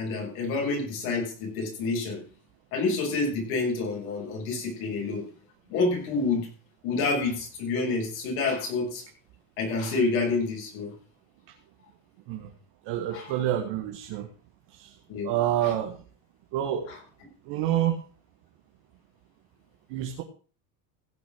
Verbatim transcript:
and um, environment decides the destination. And if success depends on, on, on discipline alone, more people would would have it, to be honest. So that's what I can say regarding this. Bro. Mm. I, I totally agree with you. Yeah. Uh, well, you know, you spoke